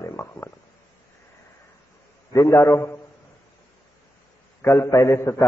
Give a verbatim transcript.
महमद। दीनदारों, कल पहले सत्र